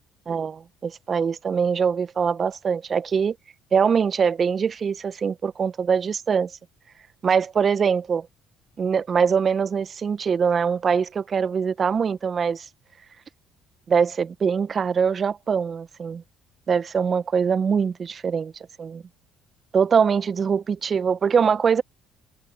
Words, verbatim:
É, esse país também já ouvi falar bastante. Aqui realmente é bem difícil assim por conta da distância. Mas, por exemplo, ne- mais ou menos nesse sentido, né? Um país que eu quero visitar muito, mas deve ser bem caro é o Japão, assim. Deve ser uma coisa muito diferente, assim, totalmente disruptiva, porque uma coisa